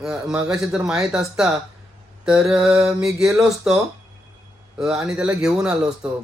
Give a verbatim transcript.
मगाशी जर माहीत असता तर मी गेलो असतो आणि त्याला घेऊन आलो असतो.